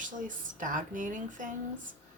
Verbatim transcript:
actually stagnating things